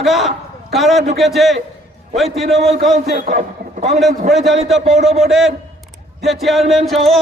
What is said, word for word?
টাকা কারা ঢুকেছে ওই তৃণমূল কাউন্সিল কংগ্রেস পরিচালিত পৌর বোর্ডের যে চেয়ারম্যান সহ